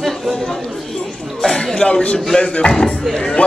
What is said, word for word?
Now we should bless them.